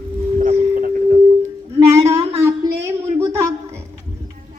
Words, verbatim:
madam आपले मूलभूत हक्क